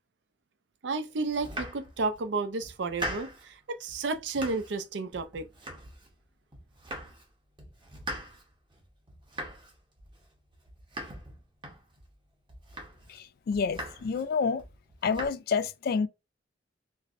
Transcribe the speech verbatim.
I feel like we could talk about this forever. It's such an interesting topic. Yes, you know, I was just thinking